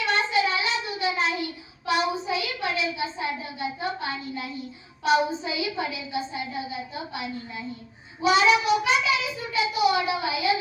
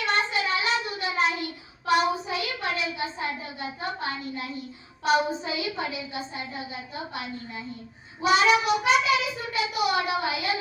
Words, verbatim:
वासराला दूध नाही, पाऊसही पडेल कसा ढगात पाणी नाही, पाऊसही पडेल कसा ढगात पाणी नाही. वारा मोका तरी सुटतो अडवाय